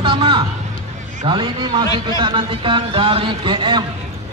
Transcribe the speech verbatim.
Pertama, kali ini masih kita nantikan dari G M